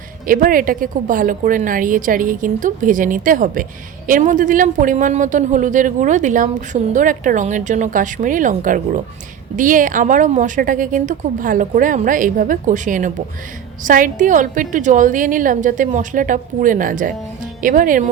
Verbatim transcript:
এবার এটাকে খুব ভালো করে নাড়িয়ে চাড়িয়ে কিন্তু ভেজে নিতে হবে। এর মধ্যে দিলাম পরিমাণ মতন হলুদের গুঁড়ো, দিলাম সুন্দর একটা রঙের জন্য কাশ্মীরি লঙ্কার গুঁড়ো, দিয়ে আবারও মশলাটাকে কিন্তু খুব ভালো করে আমরা এইভাবে কষিয়ে নেব। সাইড দিয়ে অল্প একটু জল দিয়ে নিলাম যাতে মশলাটা পুড়ে না যায়। এবার এর